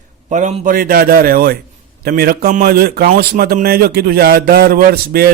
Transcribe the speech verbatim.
પરંપરિત આધારે હોય. તમે રકમમાં કાઉન્સમાં તમને જો કીધું છે આધાર વર્ષ બે